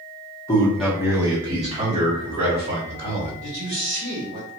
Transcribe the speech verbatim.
Food not merely appeased hunger and gratified the palate. Did you see what